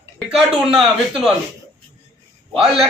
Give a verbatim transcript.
record ఉన్న వ్యక్తులు వాళ్ళు వాళ్ళు